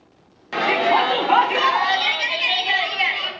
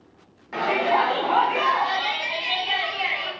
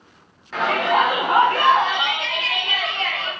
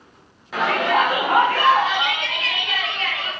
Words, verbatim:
(no speech)